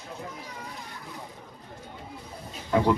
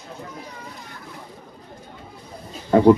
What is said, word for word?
aku